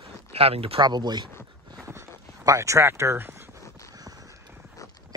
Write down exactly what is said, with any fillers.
having to probably buy a tractor